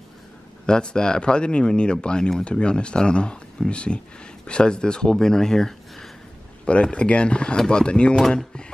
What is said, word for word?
That's that. I probably didn't even need to buy a new one, to be honest. I don't know. Let me see. Besides this whole bin right here. But I, again, I bought the new one.